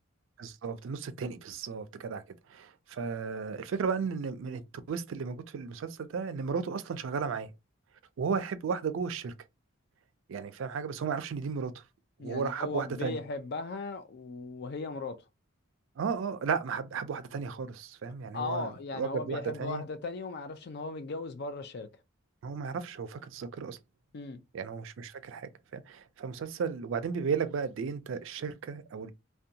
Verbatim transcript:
بالظبط النص التاني بالظبط كده كده. فالفكره بقى ان إن من التويست اللي موجود في المسلسل ده ان مراته اصلا شغاله معاه، وهو يحب واحده جوه الشركه، يعني فاهم حاجه، بس هو ما يعرفش ان دي مراته، وهو يعني راح حب هو واحده تانية. بيحبها وهي مراته؟ اه اه لا، ما حب حب واحده تانية خالص، فاهم يعني هو اه يعني هو اعجب بواحده بيحب تانية. واحدة تانية وما يعرفش ان هو متجوز بره الشركة. هو ما يعرفش، هو فاقد الذاكره اصلا، امم. يعني هو مش مش فاكر حاجه، فاهم. فمسلسل، وبعدين بيبين لك بقى قد ايه انت الشركه او